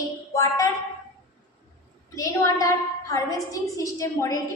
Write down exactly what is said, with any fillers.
water rain water harvesting system মডেলটি